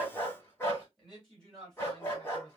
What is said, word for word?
And if you do not find happiness